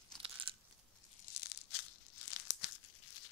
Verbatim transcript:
(no speech)